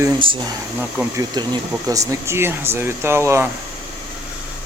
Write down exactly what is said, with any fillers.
Дивимося на комп'ютерні показники. Завітала